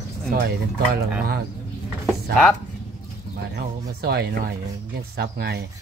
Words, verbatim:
ซอยเป็นตอนแล้วเนาะซับบาดเฮาก็มาซอยหน่อยยังซับไง